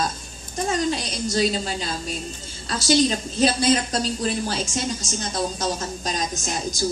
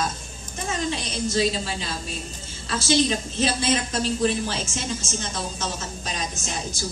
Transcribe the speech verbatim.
Talagang na-enjoy naman namin. Actually, hirap, hirap na hirap kaming kunin yung mga eksena kasi nga tawang-tawa kami parati sa Itsura.